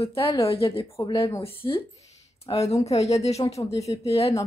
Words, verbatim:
Total, il y a des problèmes aussi. Euh, donc il euh, y a des gens qui ont des V P N un